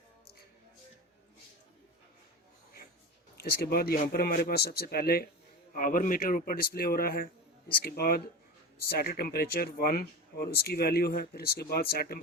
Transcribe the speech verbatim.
इसके बाद यहाँ पर हमारे पास सबसे पहले आवर मीटर ऊपर डिस्प्ले हो रहा है, इसके बाद सेट टेम्परेचर वन और उसकी वैल्यू है, फिर इसके बाद सेट